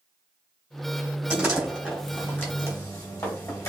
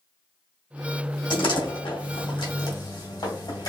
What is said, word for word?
(no speech)